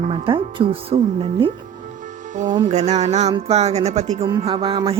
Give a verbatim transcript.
అన్నమాట. చూస్తూ ఉండండి. ఓం గణానాం త్వా గణపతిగం హవామహే